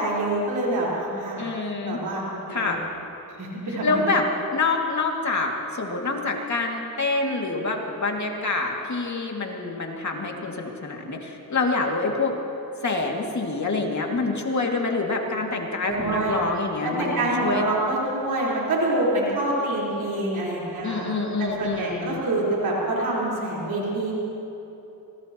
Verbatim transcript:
จ่ายเยอะก็เลยแบบห่าอืงม ๆแบบว่าโอ้ค่โฮ ะ ไปทแำล้อวแบบย่างอื่น นอก นอกจาก สมมุตินอกจากการเต้น หรือแบบบรรยากาศที่มัน มันทำให้คุณสนุกสนานเนี่ย เราอยากรู้ไอ้พวกแสงสี อะไรอย่างเงี้ย มันช่วยด้วยไหม? หรือแบบการแต่งกายขอองนักร้อง อย่างเงี้ย การแตมั่น งกายชข่องวย เราก็ช่วย มันก็ดูเป็นเข้าธีมเพลง อะไรอย่างเงี้ยอืค่ะ แต่ส่วนใหญ่ก็ม ๆ ๆ ๆ คือจะแบบเขาทำแสงเวที